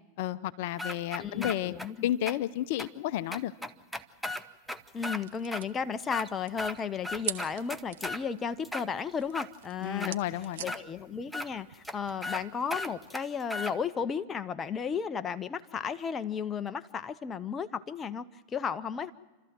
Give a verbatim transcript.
Ờ, hoặc là về, à, vấn Ừm, đề đúng rồi. kinh tế, về chính trị cũng có thể nói được. Ừm, có nghĩa là những cái mà nó xa vời hơn thay vì là chỉ dừng lại ở mức là chỉ, ơ, giao tiếp cơ bản thôi, đúng hông? Ừm, À, đúng rồi, đúng rồi. vậy thì hổng biết á nha, ờ, bạn có một cái, ơ, lỗi phổ biến nào mà bạn để ý á là bạn bị mắc phải hay là nhiều người mà mắc phải khi mà mới học tiếng Hàn hông? Kiểu, họ họ mới